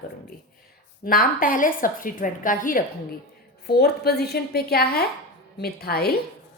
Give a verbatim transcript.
करूँगी। नाम पहले सब्स्टिट्यूएंट का ही रखूँगी। फोर्थ पोजीशन पे क्या है? मिथाइल